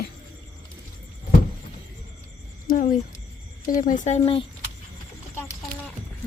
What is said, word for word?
น่าวิวไปจะไปใส่ไหม